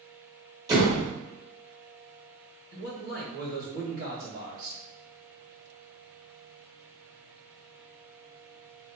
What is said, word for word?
And what light were those wooden gods of ours?